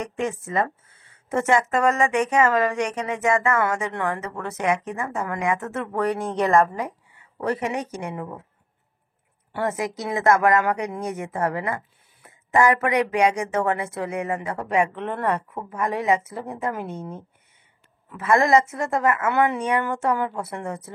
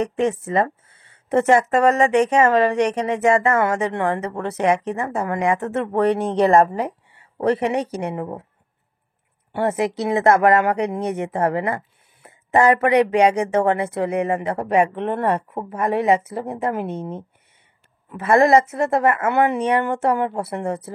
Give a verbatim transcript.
দেখতে এসেছিলাম, তো চাকতাবাল্লা দেখে আমরা যে এখানে যা দাম আমাদের নরেন্দ্রপুরে সে একই দাম, তার মানে এত দূর বয়ে নিয়ে গিয়ে লাভ নেই, ওইখানেই কিনে নেবো। সে কিনলে তো আবার আমাকে নিয়ে যেতে হবে না। তারপরে ব্যাগের দোকানে চলে এলাম। দেখো ব্যাগগুলো না খুব ভালোই লাগছিল, কিন্তু আমি নিইনি। ভালো লাগছিল, তবে আমার নেওয়ার মতো আমার পছন্দ হচ্ছিল।